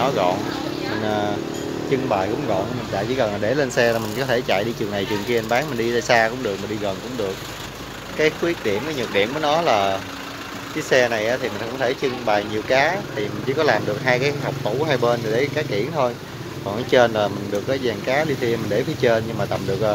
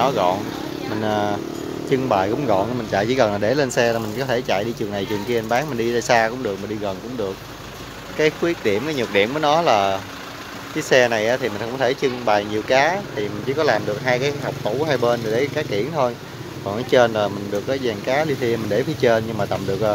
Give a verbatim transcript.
Nó gọn, mình uh, trưng bày cũng gọn, mình chạy chỉ cần là để lên xe là mình có thể chạy đi trường này trường kia anh bán, mình đi xa cũng được, mình đi gần cũng được. Cái khuyết điểm, cái nhược điểm của nó là chiếc xe này thì mình không có thể trưng bày nhiều cá, thì mình chỉ có làm được hai cái hộc tủ hai bên để cá kiển thôi. Còn ở trên là mình được cái dàn cá lithium mình để phía trên, nhưng mà tầm được